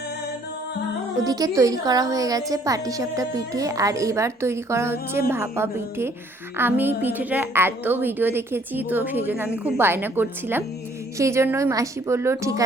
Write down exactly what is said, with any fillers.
ওদিকে তৈরি করা হয়ে গেছে পাটিসাপটা পিঠে, আর এবার তৈরি করা হচ্ছে ভাপা পিঠে। আমি পিঠেটা এত ভিডিও দেখেছি, তো সেই জন্য আমি খুব বায়না করছিলাম। সেই জন্যই মাসি বললো ঠিক আছে